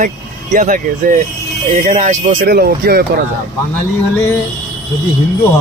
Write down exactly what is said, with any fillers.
ইয়া থাকে যে এখানে আসবো সেটা লোক কিভাবে করা যায়। বাঙালি হলে যদি হিন্দু হয়